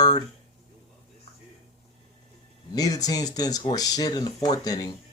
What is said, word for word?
Neither teams didn't score shit in the fourth inning.